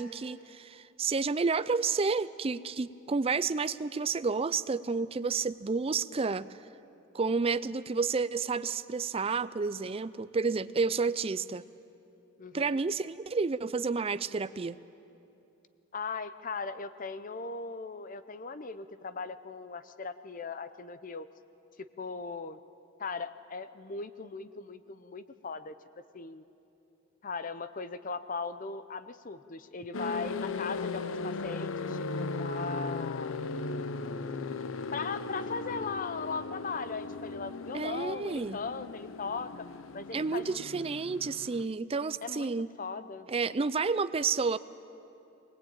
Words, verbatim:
que seja melhor para você, que, que converse mais com o que você gosta, com o que você busca, com o método que você sabe se expressar, por exemplo. Por exemplo, eu sou artista. Uhum. Para mim seria incrível fazer uma arte terapia. Ai, cara, eu tenho, eu tenho um arte que trabalha com arte terapia aqui no Rio. Tipo, cara, é muito, muito, muito, muito foda. Tipo assim, cara, é uma coisa que eu aplaudo absurdos. Ele vai na casa de alguns pacientes, tipo, pra, pra fazer lá, lá o trabalho. Aí, tipo, ele leva o violão, é. ele canta, ele toca. Mas ele é muito faz... diferente, assim. Então, assim, é muito foda. É, não vai uma pessoa